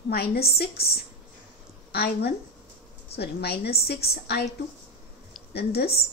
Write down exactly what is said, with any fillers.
minus six I one, sorry minus six I two, then this